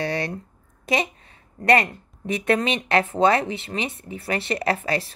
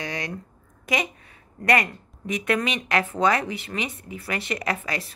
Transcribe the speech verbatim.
Okay. Then determine f y, which means differentiate f x